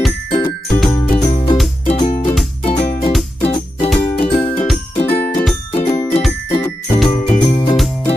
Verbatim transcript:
(no speech)